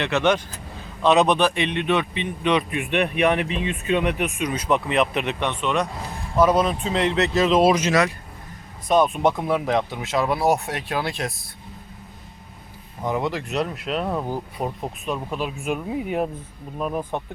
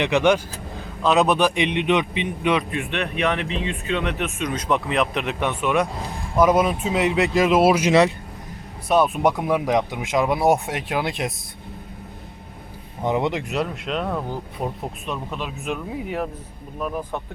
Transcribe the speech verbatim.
kadar. Arabada elli dört bin dört yüzde, yani bin yüz kilometre sürmüş bakımı yaptırdıktan sonra. Arabanın tüm airbagleri de orijinal. Sağ olsun bakımlarını da yaptırmış arabanın. Of, ekranı kes. Araba da güzelmiş ha. Bu Ford Focus'lar bu kadar güzel miydi ya? Biz bunlardan sattık.